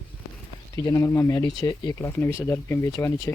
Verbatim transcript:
ત્રીજા નંબરમાં મેડી છે, એક લાખ ને વીસ હજાર રૂપિયા વેચવાની છે.